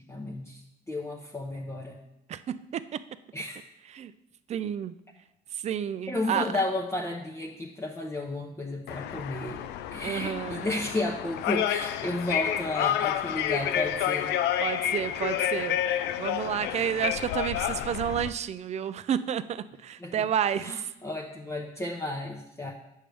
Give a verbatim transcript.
Realmente, deu uma fome agora. Sim, sim. Eu vou dar Ah, uma paradinha aqui para fazer alguma coisa para comer. E aham. daqui a pouco eu volto a, a te ligar, pode ser? Pode ser, pode ser. Vamos lá, que eu acho que eu também preciso fazer um lanchinho, viu? Até mais. Ótimo, até mais. Tchau.